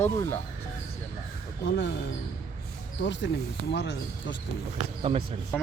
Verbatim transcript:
ಯಾವುದೂ ಇಲ್ಲ ನಾನು ತೋರಿಸ್ತೀನಿ ನಿಮಗೆ, ಸುಮಾರು ತೋರಿಸ್ತೀನಿ. ತಮ್ಮ ಹೆಸರು?